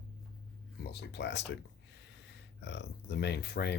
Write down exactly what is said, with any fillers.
mostly plastic. Uh, the main frame